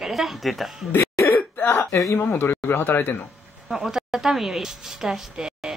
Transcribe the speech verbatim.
出た出た。え、今もうどれぐらい働いてんの？お畳下して